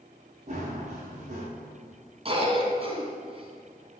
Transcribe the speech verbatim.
(no speech)